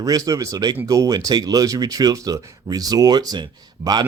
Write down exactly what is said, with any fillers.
the rest of it so they can go and take luxury trips to resorts and buy